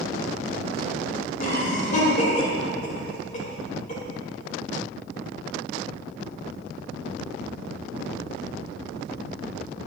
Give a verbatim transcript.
(no speech)